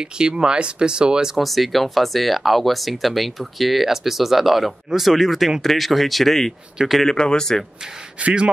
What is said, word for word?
que mais pessoas consigam fazer algo assim também, porque as pessoas adoram. No seu livro tem um trecho que eu retirei, que eu queria ler pra você. Fiz uma